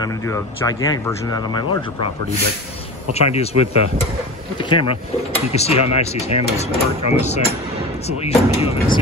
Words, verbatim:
I'm gonna do a gigantic version of that on my larger property, but I'll try and do this with the, with the camera. You can see how nice these handles work on this thing. It's a little easier to do on this.